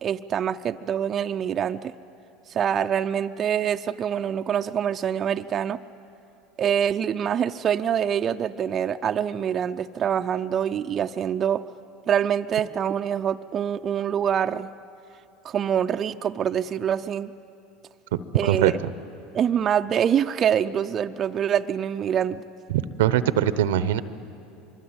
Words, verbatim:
está más que todo en el inmigrante. O sea, realmente eso que bueno, uno conoce como el sueño americano, es más el sueño de ellos de tener a los inmigrantes trabajando y, y haciendo realmente de Estados Unidos un, un lugar como rico, por decirlo así. Co- Eh, Correcto. es más de ellos que de incluso del propio latino inmigrante. Correcto, porque te imaginas